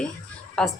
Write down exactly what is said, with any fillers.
আজ